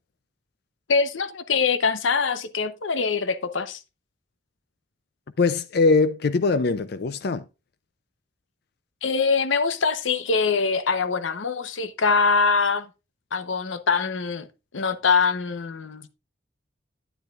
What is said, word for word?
Pues no creo que llegue cansada, así que podría ir de copas. Pues, eh, ¿qué tipo de ambiente te gusta? Eh, me gusta así que haya buena música, algo no tan, no tan